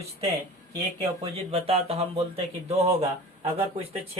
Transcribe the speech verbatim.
पूछते हैं कि एक के अपोजिट बता तो हम बोलते हैं कि दो होगा। अगर पूछते छह